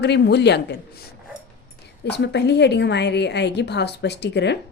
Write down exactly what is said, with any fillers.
सामग्री मूल्यांकन। इसमें पहली हेडिंग हमारी आएगी भाव स्पष्टीकरण।